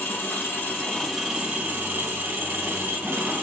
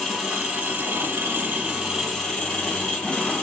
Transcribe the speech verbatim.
(no speech)